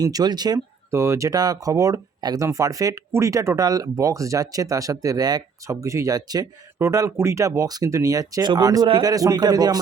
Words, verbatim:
চলছে। তো যেটা খবর একদম পারফেক্ট, কুড়িটা টোটাল বক্স যাচ্ছে, তার সাথে র্যাক সব কিছুই যাচ্ছে, টোটাল কুড়িটা বক্স কিন্তু নিয়ে যাচ্ছে। আর স্পিকারের সংখ্যা যদি আমরা